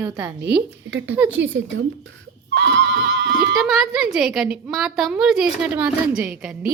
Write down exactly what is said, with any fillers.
అవుతుంది ఇట్లా టచ్ చేసేద్దాం. ఇట్లా మాత్రం చేయకండి, మా తమ్ముడు చేసినట్టు మాత్రం చేయకండి.